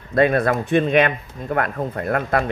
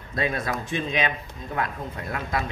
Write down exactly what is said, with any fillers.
Đây là dòng chuyên gen nên các bạn không phải lăn tăn